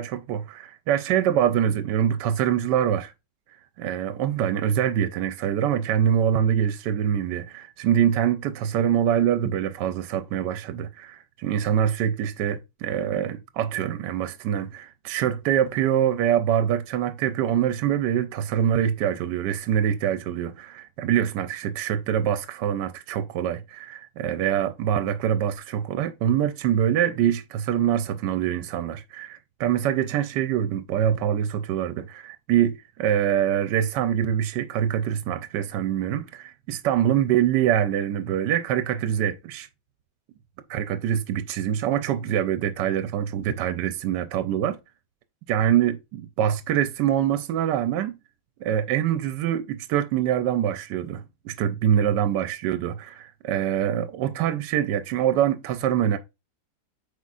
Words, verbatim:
çok bu. Ya şeye de bazen özeniyorum. Bu tasarımcılar var. Ee, onu da hani özel bir yetenek sayılır ama kendimi o alanda geliştirebilir miyim diye. Şimdi internette tasarım olayları da böyle fazla satmaya başladı. Çünkü insanlar sürekli işte e, atıyorum en basitinden tişörtte yapıyor veya bardak çanakta yapıyor. Onlar için böyle belirli tasarımlara ihtiyaç oluyor, resimlere ihtiyaç oluyor. Ya biliyorsun artık işte tişörtlere baskı falan artık çok kolay. E, veya bardaklara baskı çok kolay. Onlar için böyle değişik tasarımlar satın alıyor insanlar. Ben mesela geçen şey gördüm. Bayağı pahalıya satıyorlardı. Bir e, ressam gibi bir şey. Karikatürist mi artık ressam bilmiyorum. İstanbul'un belli yerlerini böyle karikatürize etmiş. Karikatürist gibi çizmiş ama çok güzel böyle detayları falan çok detaylı resimler, tablolar. Yani baskı resmi olmasına rağmen e, en ucuzu üç dört milyardan başlıyordu. üç dört bin liradan başlıyordu. E, o tarz bir şeydi ya. Çünkü oradan tasarım önemli.